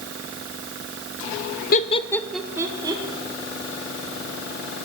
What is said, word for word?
(no speech)